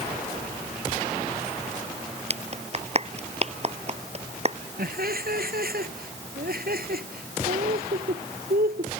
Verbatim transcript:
Ha ha ha ha.